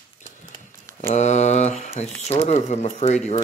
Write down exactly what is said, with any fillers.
Uh, I sort of am afraid you're